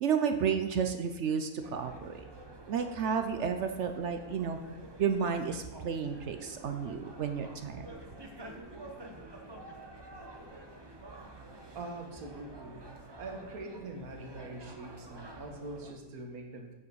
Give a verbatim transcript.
You know, my brain just refused to cooperate. Like, have you ever felt like, you know, your mind is playing tricks on you when you're tired? Absolutely. I have created imaginary shapes and puzzles just to make them